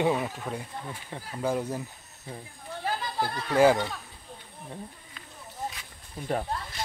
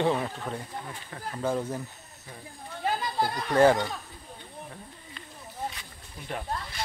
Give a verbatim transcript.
একটু করে আমরা রোজেন প্লেয়ার কোনটা